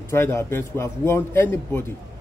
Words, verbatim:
tried our best. We have warned anybody